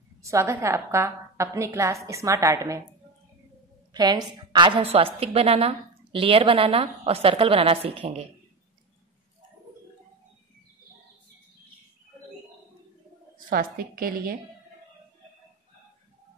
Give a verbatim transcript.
स्वागत है आपका अपनी क्लास स्मार्ट आर्ट में। फ्रेंड्स, आज हम स्वास्तिक बनाना, लेयर बनाना और सर्कल बनाना सीखेंगे। स्वास्तिक के लिए